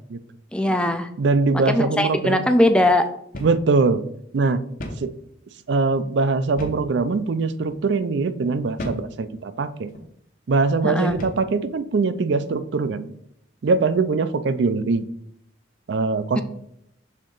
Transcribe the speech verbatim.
gitu. Iya. Dan di bahasa bahasa yang digunakan beda. Betul. Nah, si, uh, bahasa pemrograman punya struktur yang mirip dengan bahasa-bahasa yang kita pakai. Bahasa-bahasa yang kita pakai itu kan punya tiga struktur kan. Dia pasti punya vocabulary, uh,